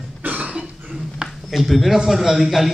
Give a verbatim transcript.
El primero fue el radicalismo.